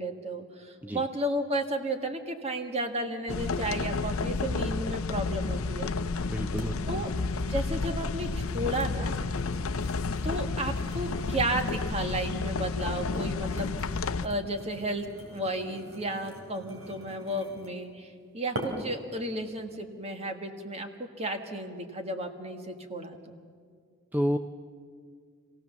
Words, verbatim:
लेते हो। जी। बहुत लोगों को ऐसा भी होता है ना कि फ़ाइन ज़्यादा लेने से चाय या कॉफ़ी से नींद में प्रॉब्लम होती है। बिल्कुल होती है। तो जैसे जब आपने छोड़ा ना, तो आपको क्या दिखा लाइफ में बदलाव? कोई मतलब अ, जैसे हेल्थ वाइज़ या कहूँ तो मैं वर्क में या कुछ रिलेशनशिप में, हैबिट्स में आपको क्या चेंज दिखा जब आपने इसे छोड़ा तो? तो